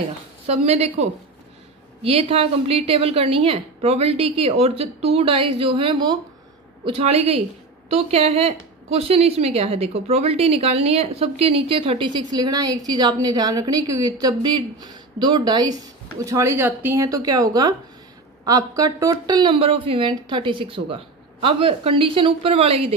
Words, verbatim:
सब में देखो ये था कंप्लीट टेबल करनी है प्रोबेबिलिटी की, और जो टू डाइस जो है वो उछाली गई। तो क्या है क्वेश्चन इसमें क्या है, देखो प्रोबेबिलिटी निकालनी है, सबके नीचे थर्टी सिक्स लिखना है। एक चीज आपने ध्यान रखनी, क्योंकि जब भी दो डाइस उछाली जाती हैं तो क्या होगा, आपका total number of event thirty six होगा। अब कंडीशन ऊपर वाले की